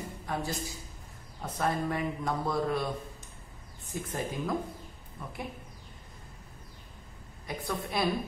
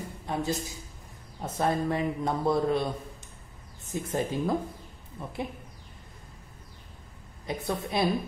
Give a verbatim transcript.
I'm just assignment number uh, six, I think, no? Okay. X of n